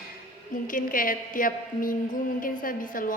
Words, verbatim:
Mungkin kayak tiap minggu mungkin saya bisa luang